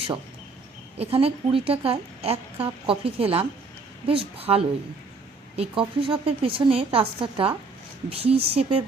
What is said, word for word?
সব এখানে কুড়ি টাকায় এক কাপ কফি খেলাম, বেশ ভালোই। এই কফি শপের পেছনে রাস্তাটা ভি শেপের